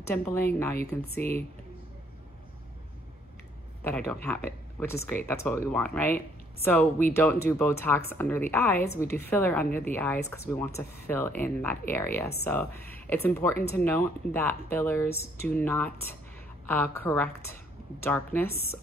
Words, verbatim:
dimpling. Now you can see that I don't have it, which is great. That's what we want, right? So we don't do Botox under the eyes, we do filler under the eyes because we want to fill in that area. So it's important to note that fillers do not uh, correct darkness